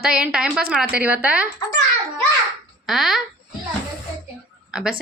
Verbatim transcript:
ಏನು time pass ಮಾಡತ್ತೀರಿ ಇವತ್ತ? ಹಾಂ ಅಭ್ಯಾಸ